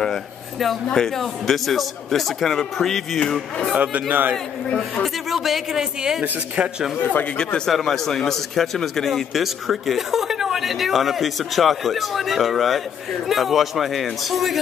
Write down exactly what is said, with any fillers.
Uh, no, hey, no. This no, is this no. is kind of a preview of the night. Is it real big? Can I see it? Missus Ketchum, if I could get this out of my sling, Missus Ketchum is going to no. eat this cricket no, I don't want to do on it. a piece of chocolate. All right? No. I've washed my hands. Oh my God.